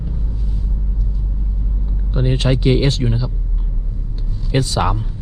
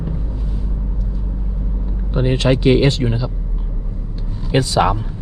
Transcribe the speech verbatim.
ตอนนี้ใช้ เจ เอส อยู่นะครับ เอส สาม